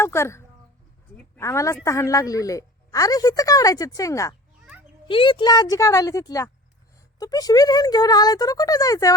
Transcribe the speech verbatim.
लवकर आम्हालाच तहान लागलेले. अरे हिथं काढायचे शेंगा, ही इथल्या आजी काढायला तिथल्या. तू पिशवी घेऊन घेऊन आलाय, तुला कुठं जायचंय?